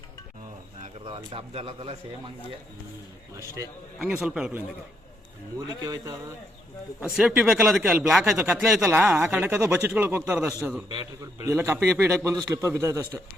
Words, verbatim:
ಅಲ್ಲಿ ಡಬ್ದಲ್ಲದಲ್ಲ ಸೇಮ್ ಹಂಗೆ ಅಷ್ಟೇ. ಹಂಗೆ ಸ್ವಲ್ಪ ಹೇಳ್ಕೊಳ್ಳಿ ಇದಕ್ಕೆ ಮೂಲಿಕೆ ಹೋಯ್ತಾವ ಸೇಫ್ಟಿ ಬೇಕಲ್ಲ ಅದಕ್ಕೆ. ಅಲ್ಲಿ ಬ್ಲಾಕ್ ಆಯ್ತು ಕತ್ಲೆ ಆಯ್ತಲ್ಲ ಆ ಕಾರಣಕ್ಕೆ ಅದು ಬಚ್ಚಿಟ್ಕೊಳಕ್ ಹೋಗ್ತಾ ಇರೋದು ಅಷ್ಟೇ. ಅದು ಎಲ್ಲ ಕಪ್ಪಿ ಗಪ್ಪಿ ಹಿಡಕ್ಕೆ ಬಂದು ಸ್ಲಿಪ್ಪ ಬಿದ್ದಾಯ್ತು ಅಷ್ಟೇ.